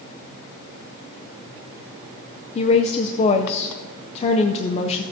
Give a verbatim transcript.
He raised his voice, turning to the motionless